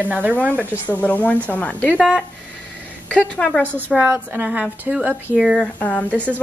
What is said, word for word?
another one, but just the little one, so I might do that. Cooked my Brussels sprouts, and I have two up here. Um, this is